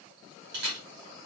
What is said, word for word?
(no speech)